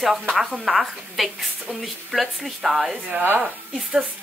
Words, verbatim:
der auch nach und nach wächst und nicht plötzlich da ist, ja. ist das